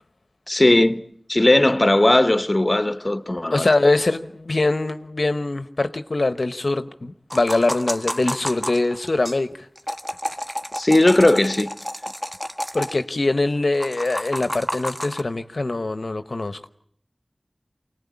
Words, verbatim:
Sí, chilenos, paraguayos, uruguayos, todos toman O sea, mate. debe ser bien, bien particular del sur, valga la redundancia, del sur de Sudamérica. Sí, yo creo que sí. Porque aquí en el, eh, en la parte norte de Sudamérica no, no lo conozco.